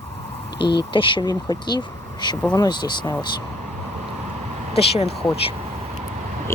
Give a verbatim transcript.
І те, що він хотів, щоб воно здійснилося. Те, що він хоче.